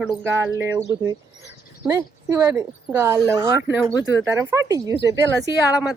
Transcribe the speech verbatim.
થોડું ગાલ ને એવું બધું નહીં સિવાય ગાલ ને વટ ને એવું બધું અત્યારે ફાટી ગયું છે. પેલા શિયાળામાં